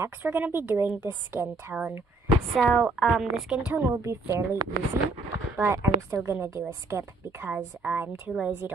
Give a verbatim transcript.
Next, we're going to be doing the skin tone. So, um, the skin tone will be fairly easy, but I'm still going to do a skip because I'm too lazy to